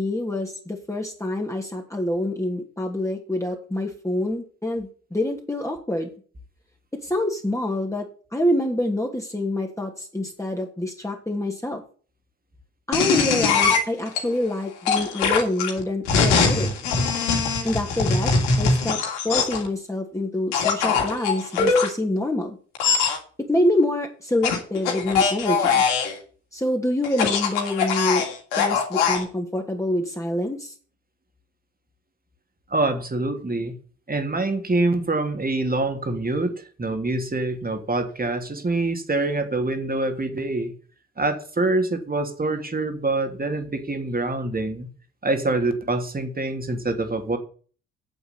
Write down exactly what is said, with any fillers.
was the first time I sat alone in public without my phone and didn't feel awkward. It sounds small, but I remember noticing my thoughts instead of distracting myself. I realized I actually like being alone more than I admitted. And after that, I stopped forcing myself into social plans just to seem normal. It made me more selective with my energy. So, do you remember when you first became comfortable with silence? Oh, absolutely. And mine came from a long commute, no music, no podcast, just me staring at the window every day. At first, it was torture, but then it became grounding. I started processing things instead of avoiding.